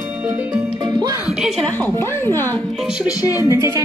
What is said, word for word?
哇，看起来好棒啊！是不是能在家